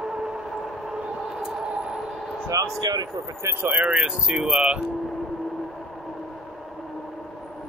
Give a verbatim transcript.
So I'm scouting for potential areas to uh,